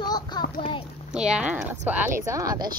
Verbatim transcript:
Shortcut way. Yeah, that's what alleys are. They're